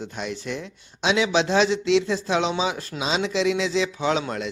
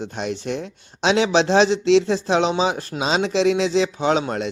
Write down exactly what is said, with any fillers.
થાય છે અને બધા જ તીર્થ સ્થળોમાં સ્નાન કરીને જે ફળ મળે